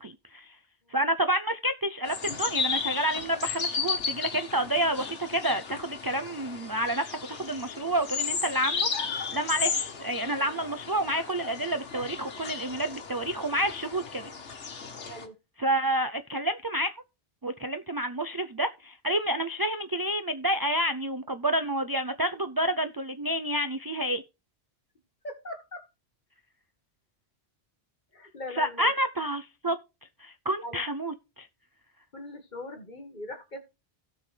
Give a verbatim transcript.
طيب فانا طبعا ما سكتش، قلبت الدنيا، ده انا شغال عليه من اربع خمس شهور، تيجي لك انت قضيه بسيطه كده تاخد الكلام على نفسك وتاخد المشروع وتقول ان انت اللي عامله؟ لا معلش، اي انا اللي عامله المشروع ومعايا كل الادله بالتواريخ وكل الايميلات بالتواريخ ومعايا الشهود كمان. فاتكلمت معاهم واتكلمت مع المشرف ده، قال لي انا مش فاهم انت ليه متضايقه يعني ومكبره المواضيع، ما تاخدوا الدرجه انتوا الاثنين يعني فيها ايه؟ فانا اتعصبت، كنت هموت. كل الشهور دي يروح كده